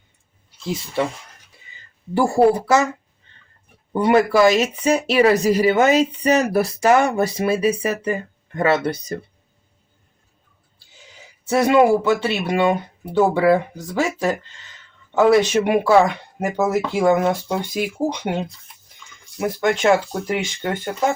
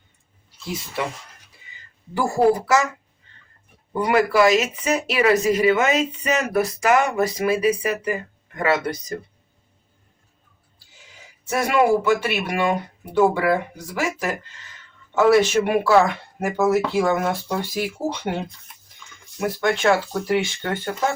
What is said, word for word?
тісто. Духовка вмикається і розігрівається до ста вісімдесяти градусів. Це знову потрібно добре взбити, але щоб мука не полетіла в нас по всій кухні, ми спочатку трішки ось отак